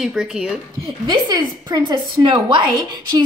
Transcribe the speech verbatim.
Super cute. This is Princess Snow White. She's